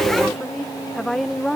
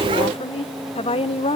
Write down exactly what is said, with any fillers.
Have I any